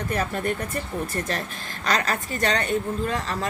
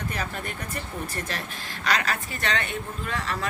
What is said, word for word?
আপনাদের কাছে পৌঁছে যায়। আর আজকে যারা এই বন্ধুরা আমার